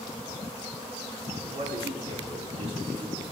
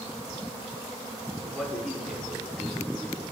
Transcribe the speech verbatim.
What is